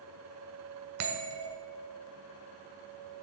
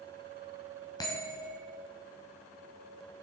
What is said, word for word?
(no speech)